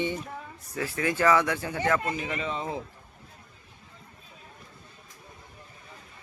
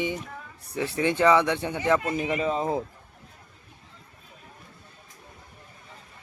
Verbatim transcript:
श्रेष्ठींच्या दर्शनासाठी आपण निघालो आहोत.